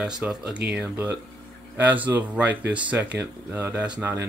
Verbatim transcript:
stuff again, but as of right this second, uh, that's not in